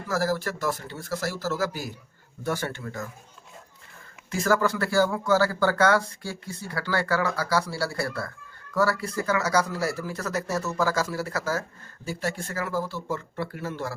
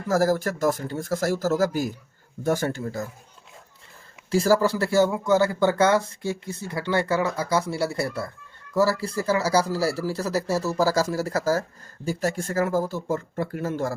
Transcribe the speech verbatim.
कितना हो जाएगा बच्चे दस सेंटीमीटर। इसका सही उत्तर होगा बी दस सेंटीमीटर। तीसरा प्रश्न देखिए, अब कह रहा है कि प्रकाश के किसी घटना के कारण आकाश नीला दिखाई देता है। कह रहा है किसके कारण आकाश नीला, जब नीचे से देखते हैं तो ऊपर आकाश नीला दिखाता है दिखता है किसके कारण बाबू, तो प्रकीर्णन द्वारा।